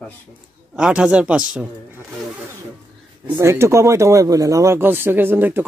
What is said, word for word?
আট হাজার পাঁচশো। একটু কমাই টমাই বলেন, আমার গবেষকের জন্য একটু